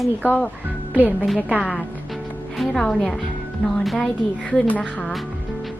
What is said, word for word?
อันนี้ก็เปลี่ยนบรรยากาศให้เราเนี่ยนอนได้ดีขึ้นนะคะ